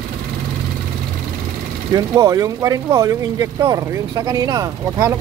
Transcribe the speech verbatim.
Yun po, yung pa rin po, yung injector, yung sa kanina, wag hanap